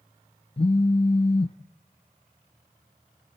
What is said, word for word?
(no speech)